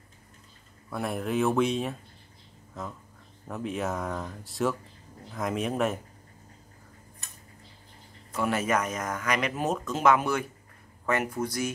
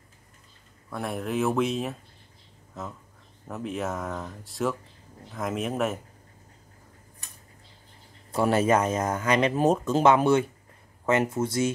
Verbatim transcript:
Con này Ryobi nhé. Đó, nó bị à, xước hai miếng đây. Con này dài à, hai mét mốt, cứng ba mươi, khoen Fuji.